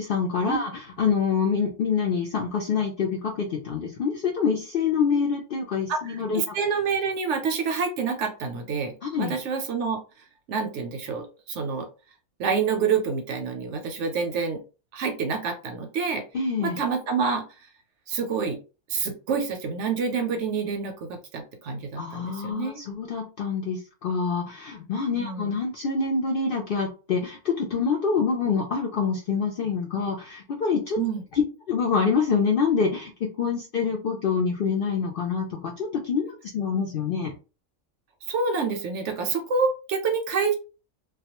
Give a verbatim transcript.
さんから、あの、みんみんなに参加しないって呼びかけてたんですかね？それとも一斉のメールっていうか、一あ、斉の連絡。一斉のメールに私が入ってなかったので、はい。私はその、なんて言うんでしょう、その、ライン のグループみたいのに私は全然入ってなかったので、えま、たえ。またま、すごいすっごい久しぶり、何十年ぶりに連絡が来たって感じだったんですよああ、ね。そうだったんですか。まあね、あの、うん。何十年ぶりだけあって、ちょっと戸惑う部分もあるかもしれませんが、やっぱりちょっとうん。気になる部分ありますよね。なんで結婚してることに触れないのかなとか、ちょっと気になってしまいますよね。そうなんですよね。だからそこを逆にかい